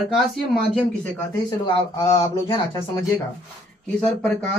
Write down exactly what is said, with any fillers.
प्रकाशीय माध्यम किसे कहते हैं? सर आप, आप लोग जो है ना अच्छा समझिएगा कि सर प्रकाश